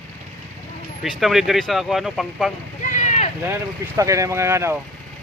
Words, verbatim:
Pista mo diri sa ako ano pangpang. Dili na magpista kay na mga ngana oh.